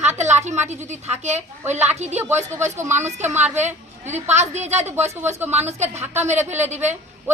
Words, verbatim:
হাতে লাঠি মাটি যদি থাকে ওই লাঠি দিয়ে বয়স্ক বয়স্ক মানুষকে মারবে, যদি পাশ দিয়ে যায় তো বয়স্ক বয়স্ক মানুষকে ধাক্কা মেরে ফেলে দিবে।